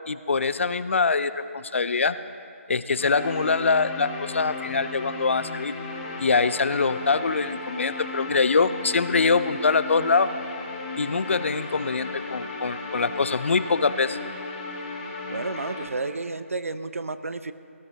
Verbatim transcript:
y por esa misma irresponsabilidad es que se le acumulan la- las cosas al final ya cuando van a salir y ahí salen los obstáculos y los inconvenientes. Pero mira, yo siempre llego puntual a todos lados y nunca he tenido inconvenientes con, con- con las cosas, muy pocas veces. Bueno, hermano, tú sabes que hay gente que es mucho más planificada